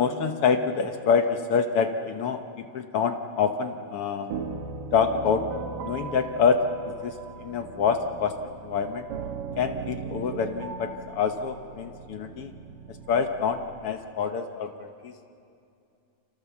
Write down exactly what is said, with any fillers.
emotional side to the asteroid research that you know people don't often uh, talk about. Knowing that Earth exists in a vast cosmic environment can feel overwhelming, but it also brings unity. Asteroids don't recognize borders or countries;